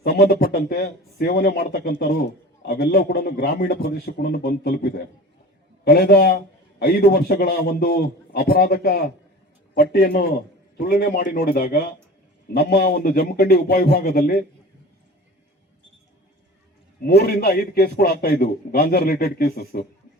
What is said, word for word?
ಸಂಬಂಧಪಟ್ಟಂತೆ ಸೇವನೆ ಮಾಡ್ತಕ್ಕಂಥವ್ರು ಅವೆಲ್ಲವೂ ಕೂಡ ಗ್ರಾಮೀಣ ಪ್ರದೇಶ ಕೂಡ ಬಂದು ತಲುಪಿದೆ. ಕಳೆದ ಐದು ವರ್ಷಗಳ ಒಂದು ಅಪರಾಧಕ ಪಟ್ಟಿಯನ್ನು ತುಲನೆ ಮಾಡಿ ನೋಡಿದಾಗ ನಮ್ಮ ಒಂದು ಜಮಖಂಡಿ ಉಪವಿಭಾಗದಲ್ಲಿ ಮೂರರಿಂದ ಐದು ಕೇಸ್ಗಳು ಆಗ್ತಾ ಇದ್ವು, ಗಾಂಜಾ ರಿಲೇಟೆಡ್ ಕೇಸಸ್.